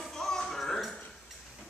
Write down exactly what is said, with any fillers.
Father